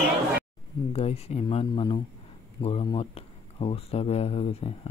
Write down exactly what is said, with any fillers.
Guys ইমান মানুহ গৰমত অৱস্থা বেয়া হৈ গৈছে।